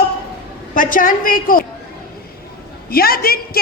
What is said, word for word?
पचानवे को यह दिन